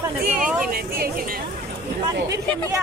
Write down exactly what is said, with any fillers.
Tiedäkin, tiedäkin.